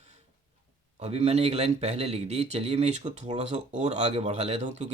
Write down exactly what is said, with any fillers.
अभी मैंने एक लाइन पहले लिख दी, चलिए मैं इसको थोड़ा सा और आगे बढ़ा लेता हूँ क्योंकि